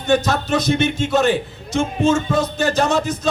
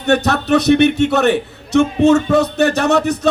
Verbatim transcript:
ছাত্র শিবির কি করে, চুপ্পুর প্রশ্নে জামাত ইসলাম